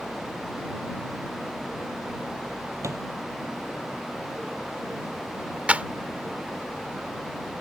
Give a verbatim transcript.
(no speech)